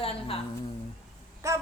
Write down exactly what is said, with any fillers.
กันค่ะ